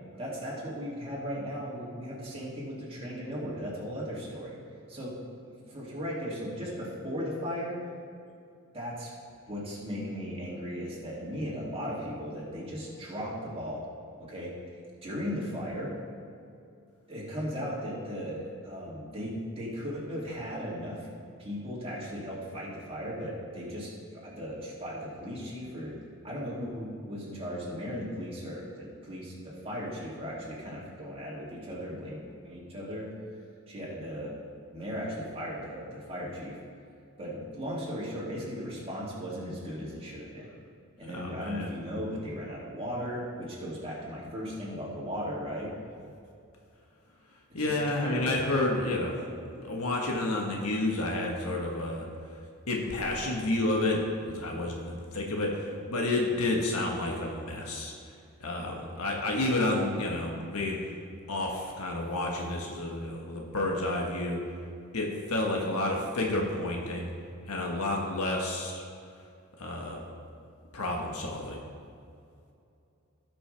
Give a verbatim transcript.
That's that's what we've had right now. We have the same thing with the train to nowhere, but that's a whole other story. So for, for right there, so just before the fire, that's what's making me angry is that me and a lot of people that they just drop the ball. Okay, during the fire, it comes out that the um, they they could have had enough people to actually help fight the fire, but they just the the police chief or I don't know who was in charge, the mayor and the police or the police, the fire chief were actually kind of going at it with each other, blaming each other. She had the mayor actually fired the, the fire chief. But long story short, basically the response wasn't as good as it should have been. And then, oh, I don't know if you know, but they ran out of water, which goes back to my first thing about the water, right? Yeah, I mean, I've heard, you know, watching it on the news, I had sort of a impassioned view of it. I wasn't thick of it, but it did sound like a mess. Uh, I, I even on, you know, being off kind of watching this with a, with a bird's eye view, it felt like a lot of finger pointing and a lot less uh, problem solving.